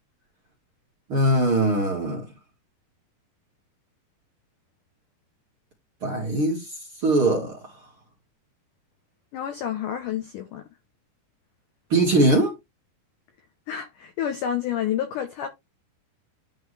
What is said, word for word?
嗯，白色然后小孩儿很喜欢，冰淇淋，又相近了，你都快猜